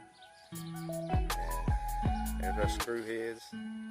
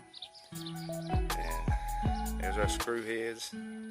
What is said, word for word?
And there's our screw heads.